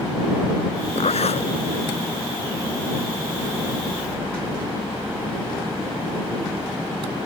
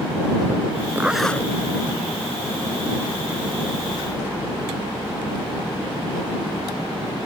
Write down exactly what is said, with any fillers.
(no speech)